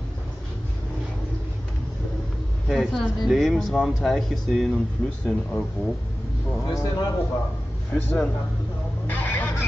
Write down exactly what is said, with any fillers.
Hey, Lebensraum, Teiche, Seen und Flüsse in Europa. Flüsse in Europa. Flüsse in